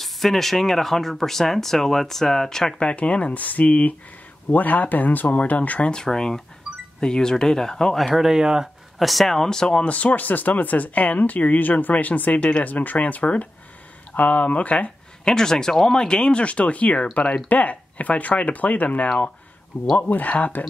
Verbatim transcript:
finishing at one hundred percent, so let's uh, check back in and see what happens when we're done transferring the user data. Oh, I heard a, uh, a sound. So on the source system it says end, your user information saved data has been transferred. Um, okay, interesting. So all my games are still here, but I bet if I tried to play them now, what would happen?